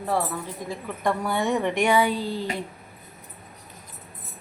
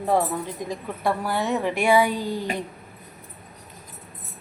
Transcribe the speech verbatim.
നമ്മുടെ ചില്ലിക്കുട്ടന്മാർ റെഡിയായി.